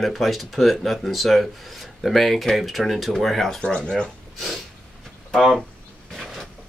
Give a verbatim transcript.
No place to put nothing, so the man cave is turned into a warehouse for right now. Um,